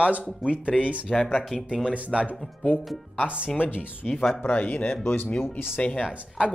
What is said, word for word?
básico. O i três já é para quem tem uma necessidade um pouco acima disso e vai para aí, né, dois mil e cem reais. Agora,